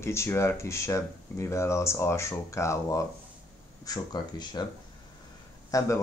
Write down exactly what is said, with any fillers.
kicsivel kisebb, mivel az alsó K-val sokkal kisebb. Ebben